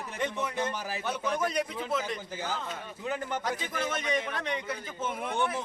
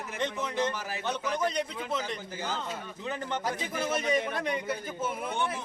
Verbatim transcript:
వెళ్ళిపోండి, వాళ్ళు కొనుగోలు చేపించుకోండి. చూడండి, మా ప్రతి కొనుగోలు చేయకుండా మేము ఇక్కడి నుంచి పోము.